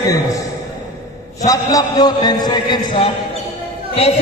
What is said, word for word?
Shot clock nyo, ten seconds ha.